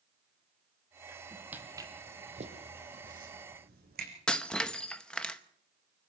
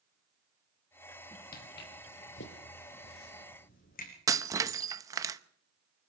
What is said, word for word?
(no speech)